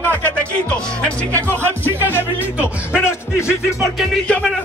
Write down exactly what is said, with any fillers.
que te quito, en sí que cojo, en sí que debilito, pero es difícil porque ni yo me lo